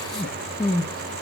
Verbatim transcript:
Mm.